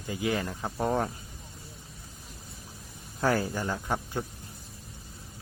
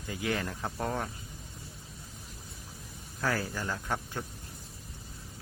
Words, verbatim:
จะแย่นะครับเพราะว่าใช่แล้วล่ะครับชุด